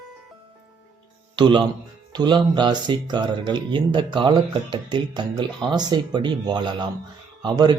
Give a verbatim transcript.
துலாம் துலாம் ராசிக்காரர்கள் இந்த காலகட்டத்தில் தங்கள் ஆசைப்படி வாழலாம். அவர்கள்